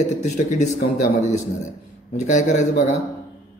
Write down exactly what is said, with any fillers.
तेहतीस टक्के डिस्काउंट त्यामध्ये दिसणार आहे. म्हणजे काय करायचं बघा,